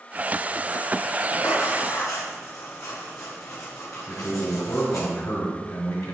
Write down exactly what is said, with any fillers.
If we will work on the curving, then we can